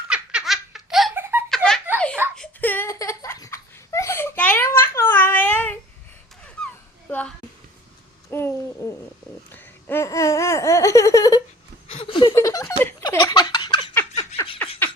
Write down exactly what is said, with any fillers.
Chảy nước mắt luôn rồi mày ơi. Rồi.